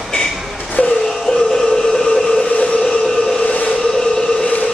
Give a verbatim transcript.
(no speech)